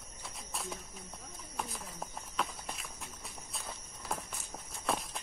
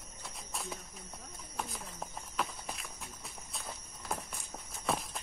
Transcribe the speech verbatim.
(no speech)